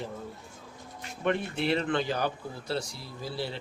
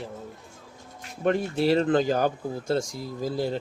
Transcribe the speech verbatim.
बड़ी देर नायाब कबूतर असी वेले